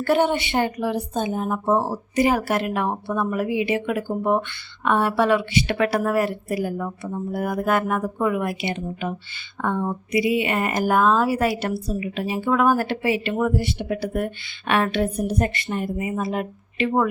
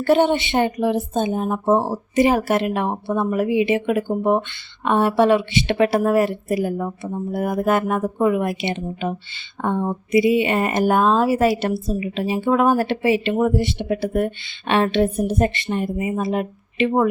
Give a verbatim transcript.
ഭയങ്കര റഷായിട്ടുള്ള ഒരു സ്ഥലമാണ്. അപ്പോൾ ഒത്തിരി ആൾക്കാരുണ്ടാവും. അപ്പോൾ നമ്മൾ വീഡിയോ ഒക്കെ എടുക്കുമ്പോൾ പലർക്കും ഇഷ്ടപ്പെട്ടെന്ന് വരത്തില്ലല്ലോ. അപ്പോൾ നമ്മൾ അത് കാരണം അതൊക്കെ ഒഴിവാക്കിയായിരുന്നു കേട്ടോ. ഒത്തിരി എല്ലാവിധ ഐറ്റംസും ഉണ്ട് കേട്ടോ. ഞങ്ങൾക്ക് ഇവിടെ വന്നിട്ട് ഇപ്പോൾ ഏറ്റവും കൂടുതൽ ഇഷ്ടപ്പെട്ടത് ഡ്രസ്സിൻ്റെ സെക്ഷനായിരുന്നു. നല്ല അടിപൊളി